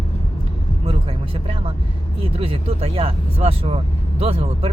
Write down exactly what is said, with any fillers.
Ми рухаємося прямо. І, друзі, тут я з вашого дозволу